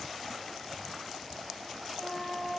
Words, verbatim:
(no speech)